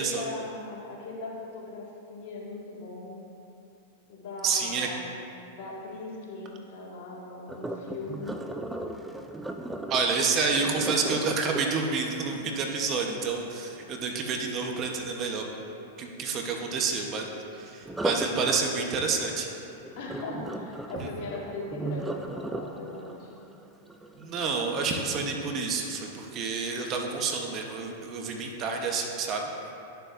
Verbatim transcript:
Beleza. Sim, é. Olha, esse aí eu confesso que eu acabei dormindo no meio do episódio, então eu tenho que ver de novo pra entender melhor o que, que foi que aconteceu, mas, mas ele pareceu bem interessante. Não, acho que não foi nem por isso, foi porque eu tava com sono mesmo, eu, eu, eu vim bem tarde assim, sabe?